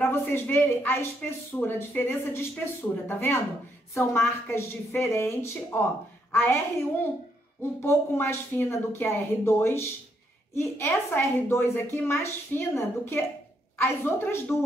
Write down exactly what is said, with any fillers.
Para vocês verem a espessura, a diferença de espessura, tá vendo? São marcas diferentes, ó. A R um um pouco mais fina do que a R dois e essa R dois aqui mais fina do que as outras duas.